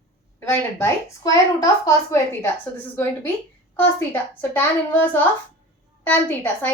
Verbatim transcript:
divided by square root of cos square theta. So this is going to be cos theta. So tan inverse of tan theta. Sin